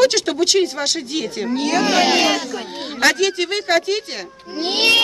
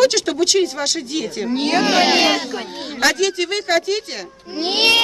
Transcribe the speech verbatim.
Хочешь, чтобы учились ваши дети? Нет. А дети вы хотите? Нет.